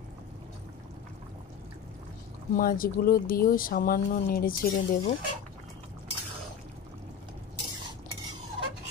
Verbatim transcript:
মাছগুলো দিয়েও সামান্য নেড়ে চেড়ে দেব।